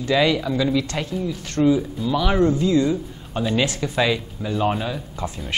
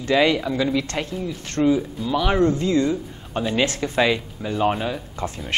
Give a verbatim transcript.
Today I'm going to be taking you through my review on the Nescafe Milano coffee machine.